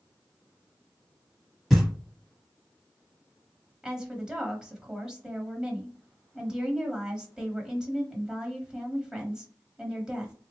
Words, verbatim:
As for the dogs, of course, there were many, and during their lives they were intimate and valued family friends, and their death